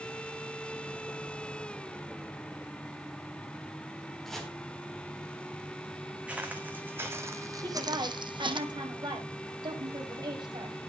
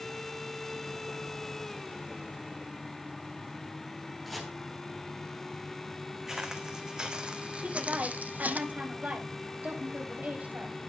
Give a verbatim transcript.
Keep it right at my time of life. Don't improve with age, though.